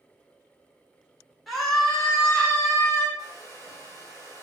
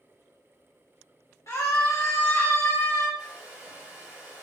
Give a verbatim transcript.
(no speech)